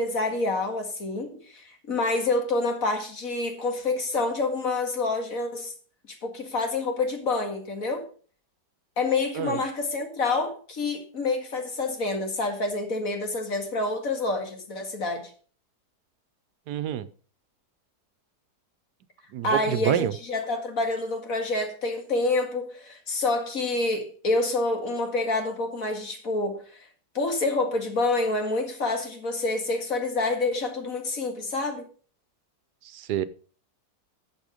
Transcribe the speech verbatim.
empresarial, assim, mas eu tô na parte de confecção de algumas lojas, tipo, que fazem roupa de banho, entendeu? É meio que uma Ai, marca central que meio que faz essas vendas, sabe? Faz o intermédio dessas vendas para outras lojas da cidade. uhum. Roupa de Aí a banho? gente já está trabalhando no projeto tem um tempo, só que eu sou uma pegada um pouco mais de tipo, por ser roupa de banho, é muito fácil de você sexualizar e deixar tudo muito simples, sabe? Sei.